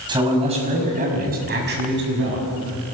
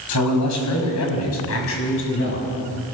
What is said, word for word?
So unless further evidence actually is developed,